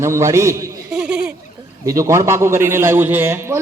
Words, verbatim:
આંગણવાડી બીજું કોણ પાકું કરીને લાવ્યું છે?